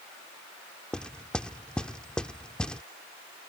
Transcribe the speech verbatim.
(no speech)